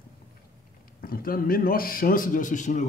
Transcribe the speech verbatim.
Não tem a menor chance de assistir um negócio